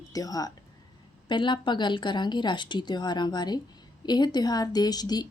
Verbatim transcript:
ਤਿਉਹਾਰ। ਪਹਿਲਾਂ ਆਪਾਂ ਗੱਲ ਕਰਾਂਗੇ ਰਾਸ਼ਟਰੀ ਤਿਉਹਾਰਾਂ ਬਾਰੇ। ਇਹ ਤਿਉਹਾਰ ਦੇਸ਼ ਦੀ